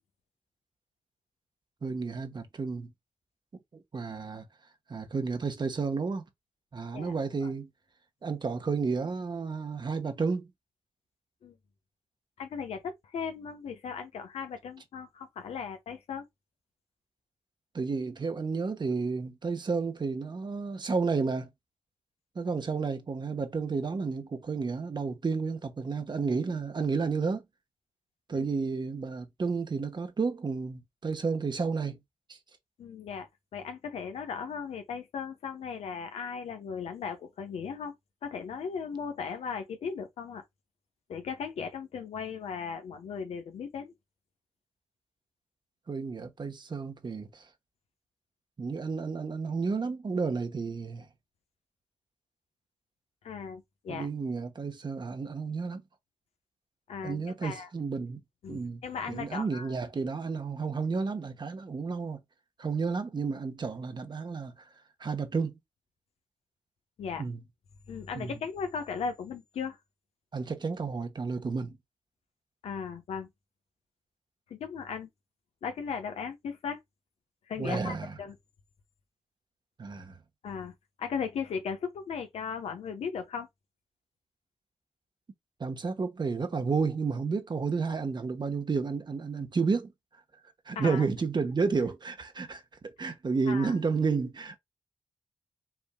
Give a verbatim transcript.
Khơi nghĩa Hai Bà Trưng và à, khơi nghĩa Tây Tây Sơn đúng không? À, nếu vậy thì anh chọn khơi nghĩa Hai Bà Trưng. Ừ. Anh có thể giải thích thêm không? Vì sao anh chọn Hai Bà Trưng không, không phải là Tây Sơn? Tại vì theo anh nhớ thì Tây Sơn thì nó sau này mà, nó còn sau này, còn Hai Bà Trưng thì đó là những cuộc khơi nghĩa đầu tiên của dân tộc Việt Nam. Thì anh nghĩ là anh nghĩ là như thế. Tại vì Bà Trưng thì nó có trước, còn Tây Sơn thì sau này. Ừ, dạ. Vậy anh có thể nói rõ hơn về Tây Sơn sau này là ai là người lãnh đạo cuộc khởi nghĩa không? Có thể nói mô tả vài chi tiết được không ạ? Để cho khán giả trong trường quay và mọi người đều được biết đến. Khơi nghĩa Tây Sơn thì như anh anh anh anh không nhớ lắm vấn đề này thì. À, dạ. Khơi nghĩa Tây Sơn à, anh anh không nhớ lắm. À, anh nhớ Tây mà... Sơn Bình. Ừ. Nhưng mà anh đã chọn nghiện nhạc gì đó anh không không không nhớ lắm, đại khái nó cũng lâu rồi, không nhớ lắm, nhưng mà anh chọn là đáp án là Hai Bà Trưng. Dạ. Ừ. Ừ. Anh đã ừ. chắc chắn với câu trả lời của mình chưa? Anh chắc chắn câu hỏi trả lời của mình. À vâng. Xin chúc mừng anh. Đó chính là đáp án chính xác. Khởi nghĩa Hai Bà Trưng. À. À, anh có thể chia sẻ cảm xúc lúc này cho mọi người biết được không? Cảm giác lúc này rất là vui, nhưng mà không biết câu hỏi thứ hai anh nhận được bao nhiêu tiền anh anh anh, anh chưa biết. À. Đề nghị chương trình giới thiệu. Tại vì à. năm trăm nghìn